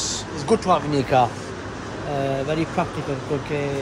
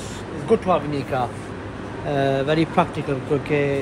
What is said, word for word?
It's good to have in your car. Uh, very practical, good.